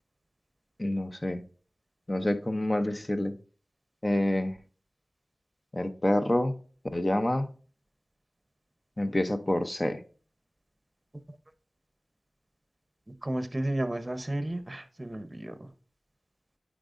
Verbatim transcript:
No sé, no sé cómo más decirle. Eh, el perro se llama, empieza por C. ¿Cómo es que se llama esa serie? Ah, se me olvidó.